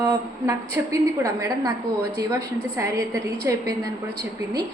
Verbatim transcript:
నాకు చెప్పింది కూడా, మేడం నాకు జీవాష్ నుంచి శారీ అయితే రీచ్ అయిపోయిందని కూడా చెప్పింది.